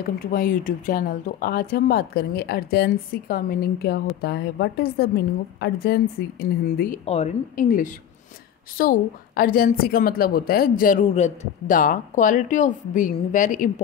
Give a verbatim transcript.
Welcome to my YouTube channel. तो आज हम बात करेंगे अर्जेंसी का मीनिंग क्या होता है। What is the meaning of urgency इन हिंदी और इन इंग्लिश। सो अर्जेंसी का मतलब होता है ज़रूरत, the quality of being very important